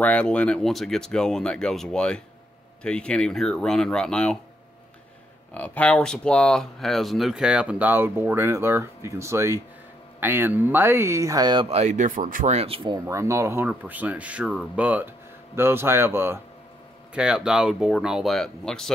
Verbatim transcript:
rattle in it. Once it gets going, that goes away. Till you can't even hear it running right now. Uh, power supply has a new cap and diode board in it there, you can see, and may have a different transformer. I'm not one hundred percent sure, but does have a cap, diode board, and all that. Like I said,